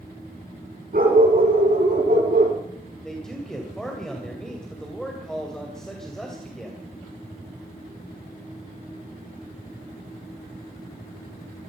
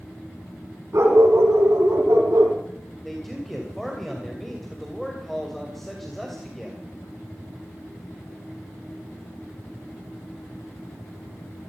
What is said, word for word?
They do give far beyond their means, but the Lord calls on such as us to give.